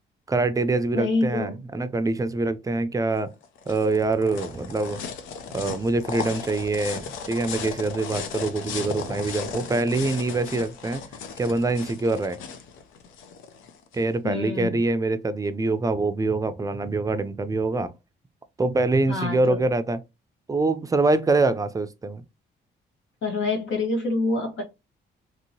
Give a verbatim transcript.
Criterias भी वही रखते हैं, तो। है ना, कंडीशंस भी रखते हैं क्या, अ, यार मतलब अ, मुझे फ्रीडम चाहिए, ठीक है, मैं किसी तरह से बात करूँ, कुछ भी करूँ, कहीं भी जाऊँ, वो पहले ही नींव ऐसी रखते हैं क्या बंदा इनसिक्योर रहे, कि यार पहले ही कह रही हम्म। है मेरे साथ ये भी होगा, वो भी होगा, फलाना भी होगा, ढिमका भी होगा, तो पहले ही हाँ इनसिक्योर तो होकर रहता है, तो सर्वाइव करेगा कहाँ से रिश्ते में। सरवाइव करेगा फिर वो अपन।